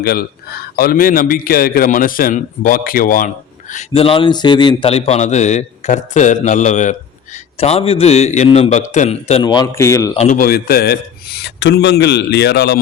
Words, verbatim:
அவள் மேல் நம்பிக்கை இருக்கிற மனுஷன் பாக்கியவான். இந்த நாளின் செய்தியின் தலைப்பானது கர்த்தர் நல்லவர். தாவீது என்னும் பக்தன் தன் வாழ்க்கையில் அனுபவித்த துன்பங்கள் ஏராளமாக